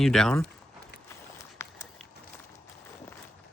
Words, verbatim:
you down?